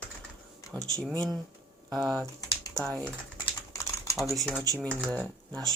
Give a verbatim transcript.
Ho Chi Minh uh, Thai, obviously Ho Chi Minh, the national